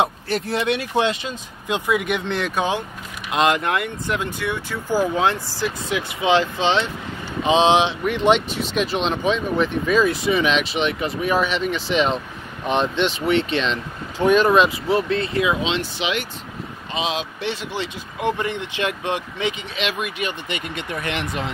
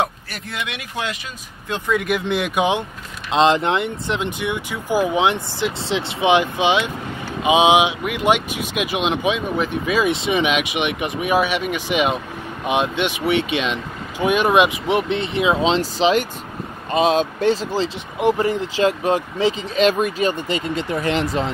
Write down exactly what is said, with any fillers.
If you have any questions, feel free to give me a call. Uh, nine seven two, two four one, six six five five. Uh, we'd like to schedule an appointment with you very soon, actually, because we are having a sale uh, this weekend. Toyota reps will be here on site, uh, basically just opening the checkbook, making every deal that they can get their hands on.